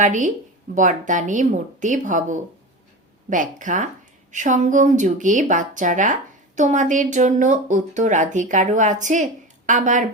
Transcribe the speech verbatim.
বরদানে মূর্তি ভব। ব্যাখ্যা: সঙ্গম যুগে বাচ্চারা তোমাদের জন্য উত্তরাধিকারও আছে, আবার